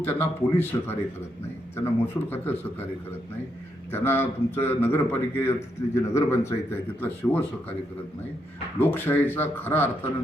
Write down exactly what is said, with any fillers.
त्यांना पोलीस सहकार्य करत नाही, त्यांना महसूल खातं सहकार्य करत नाही, त्यांना तुमचं नगरपालिकेतली जी नगरपंचायत आहे तिथला शिव सहकार्य करत नाही. लोकशाहीचा खरा अर्थानं